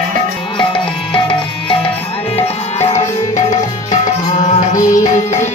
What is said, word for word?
(no speech)